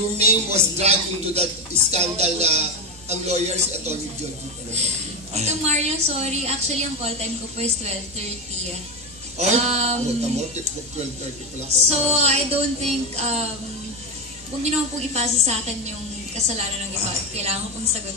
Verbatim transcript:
Your name was dragged into that scandal na ang lawyers at Atty. Jody. Ito Mario, sorry. Actually, ang call time ko po is twelve thirty. Ay, um, oh, tamo, twelve thirty pala. So, I don't think, um, huwag niyo naman pong ipasa sa akin yung kasalanan ng iba. Kailangan ko pong sagot.